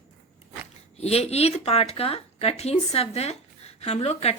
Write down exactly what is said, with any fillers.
ये ईद पाठ का कठिन शब्द है, हम लोग